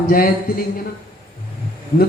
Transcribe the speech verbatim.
പഞ്ചായത്തിൽ ഇങ്ങനെ